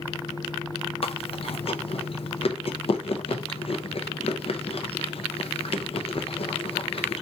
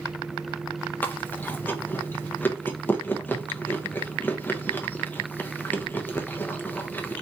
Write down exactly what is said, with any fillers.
(no speech)